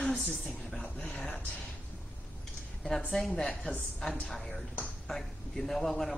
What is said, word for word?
I was just thinking about that. And I'm saying that because I'm tired. I, you know, I went on